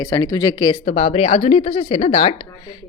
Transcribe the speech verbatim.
आणि तुझे केस तर बाबरे अजूनही तसेच आहे ना दाट.